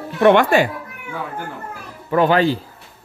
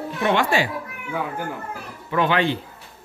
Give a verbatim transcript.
¿Probaste? No, yo no. Proba ahí.